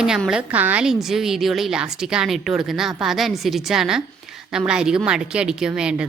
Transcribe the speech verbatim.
നമ്മൾ കാലിഞ്ച് വീതിയുള്ള ഇലാസ്റ്റിക്കാണ് ഇട്ട് കൊടുക്കുന്നത്. അപ്പോൾ അതനുസരിച്ചാണ് നമ്മൾ അരികും മടക്കി അടിക്കുകയും വേണ്ടത്.